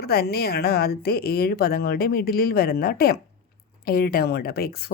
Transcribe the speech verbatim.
തന്നെയാണ് ആദ്യത്തെ ഏഴ് പദങ്ങളുടെ മിഡിലിൽ വരുന്ന ടേം, ഏഴ് ടേമുണ്ട്. അപ്പോൾ എക്സ്